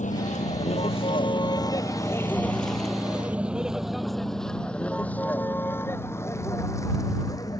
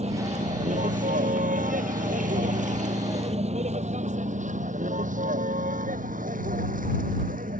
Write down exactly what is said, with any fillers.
(no speech)